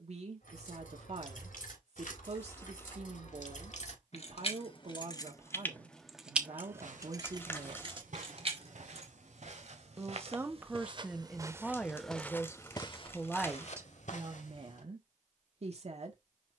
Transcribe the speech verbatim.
We, beside the fire, sit close to the steaming bowl, we pile the logs up higher, and loud our voices raise. Will some person inquire of this polite young man, he said,